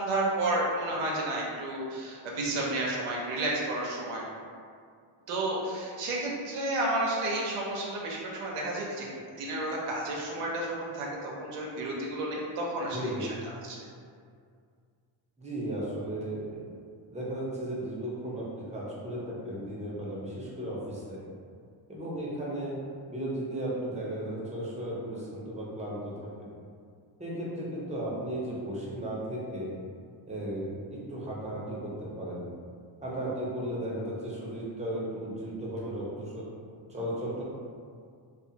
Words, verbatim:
সন্ধ্যার পর মনে হয় যে না একটু আ বিশ্রাম নেওয়ার সময়, একটু রিল্যাক্স করার সময়। তো সেক্ষেত্রে আমার আসলে এই সমস্যাটা বেশিরভাগ সময় দেখা যায় কি যে দিনের বেলা কাজের সময়টা যখন থাকে তখন যে আমি বিরতিগুলো নেই তখন আসলে হুম, এই হুম। বিষয়টা আসে। জি, আসলে দেখা যাচ্ছে যে দীর্ঘক্ষণ আপনি কাজ করে থাকেন দিনের বেলা, বিশেষ করে অফিসে, এবং এখানে বিরতি দিয়ে আপনি দেখা যাচ্ছে অনেক সময় পরিশ্রান্ত বা ক্লান্ত থাকেন। সেক্ষেত্রে কিন্তু আপনি এই যে বসে না থেকে এ একটু হাঁটাহাঁটি করতে পারেন। হাঁটাহাঁটি করলে দেখা যাচ্ছে শরীরটাও একটু উজ্জীবিত হবে, রক্ত স চলাচলটা